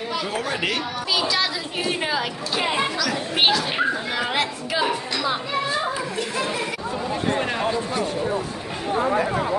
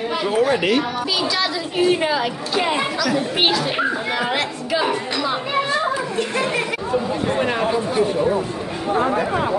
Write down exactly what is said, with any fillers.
But already? Being judged at Uno again. I'm the beast at Uno now. Let's go to the map. So we're going out from Kishore.